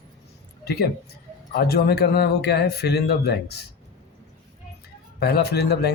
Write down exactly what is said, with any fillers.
ठीक है, आज जो हमें करना है वो क्या है, फिल इन द ब्लैंक्स। पहला फिल इन द ब्लैंक्स